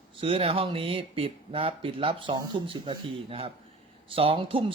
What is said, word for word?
ซื้อในห้องนี้ปิดนะปิดรับสองทุ่มสิบนาทีนะครับสองทุ่ม